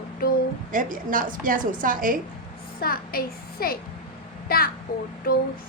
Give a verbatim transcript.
တိုအဲနောက်ပြန်ဆိုစအိတ်စအိတ်စိတ်တအိုတို